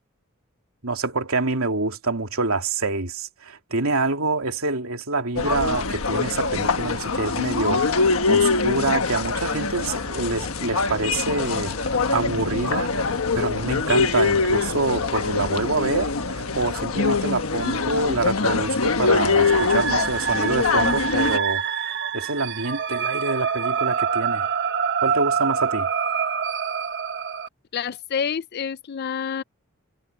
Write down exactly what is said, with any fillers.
No sé por qué a mí me gusta mucho las seis. Tiene algo, es el, es la vibra que tiene esa película, no sé, que es medio oscura, que a mucha gente se- les, les parece aburrida, pero a mí me encanta. Incluso cuando la vuelvo a ver o simplemente la pongo, la reproduzco para escuchar, no sé, sonido de fondo, pero es el ambiente, el aire de la película que tiene. ¿Cuál te gusta más a ti? La seis es la...